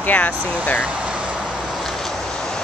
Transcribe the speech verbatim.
gas either.